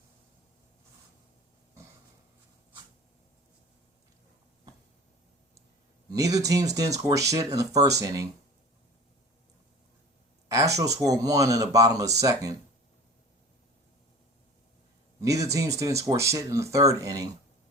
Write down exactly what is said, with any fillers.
Neither teams didn't score shit in the first inning. Astros scored one in the bottom of the second. Neither teams didn't score shit in the third inning.